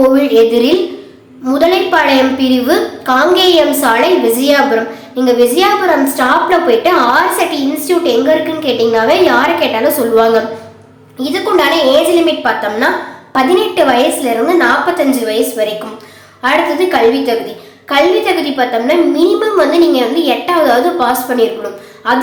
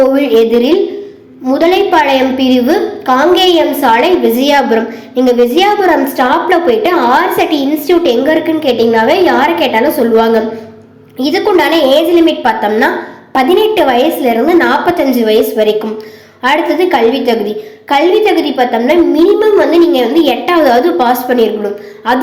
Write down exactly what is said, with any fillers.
கோவில் எதிரில் முதலைப்பாளையம் பிரிவு, காங்கேயம் சாலை, விஜயாபுரம். நீங்கள் விஜயாபுரம் ஸ்டாப்பில் போயிட்டு ஆர்எஸ்ஐடி இன்ஸ்டியூட் எங்கே இருக்குன்னு கேட்டிங்கனாவே யாரை கேட்டாலும் சொல்லுவாங்க. இதுக்குண்டான ஏஜ் லிமிட் பார்த்தோம்னா பதினெட்டு வயசுலேருந்து நாற்பத்தஞ்சு வயசு வரைக்கும். அடுத்தது கல்வி தகுதி. கல்வி தகுதி பார்த்தோம்னா மினிமம் வந்து நீங்கள் வந்து எட்டாவது பாஸ் பண்ணியிருக்கணும். அது